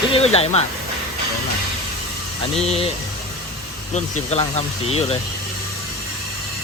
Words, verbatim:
ที่นี่ก็ใหญ่มากใหญ่มากอันนี้รุ่นสิบกำลังทำสีอยู่เลย